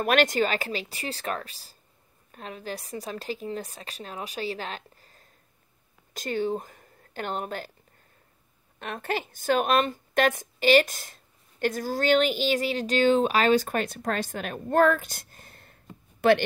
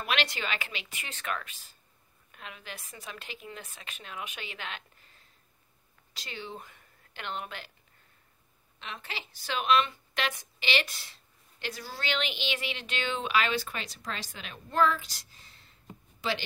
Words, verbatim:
I wanted to, I could make two scarves out of this since I'm taking this section out. I'll show you that too in a little bit. Okay, so um, that's it. It's really easy to do. I was quite surprised that it worked, but